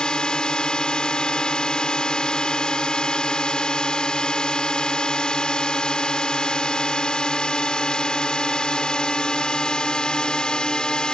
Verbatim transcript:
(no speech)